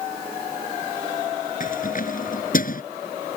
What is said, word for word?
(no speech)